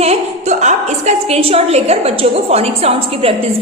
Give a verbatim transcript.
हैं तो आप इसका स्क्रीनशॉट लेकर बच्चों को फोनिक साउंड्स की प्रैक्टिस